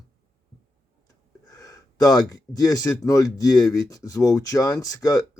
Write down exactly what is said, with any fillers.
Так, десять ноль девять з Вовчанська.